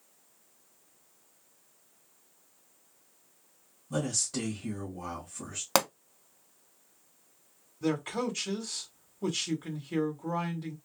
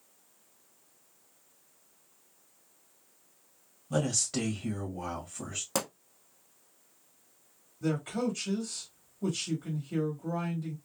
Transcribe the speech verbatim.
Let us stay here a while first. Their coaches, which you can hear grinding